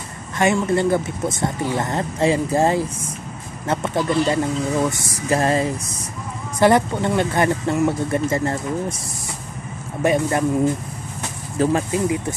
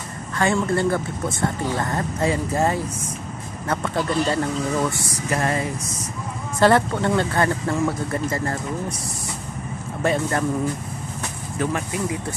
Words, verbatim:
Hi, magandang gabi po sa ating lahat. Ayan guys, napakaganda ng rose guys. Sa lahat po nang naghanap ng magaganda na rose, abay ang daming dumating dito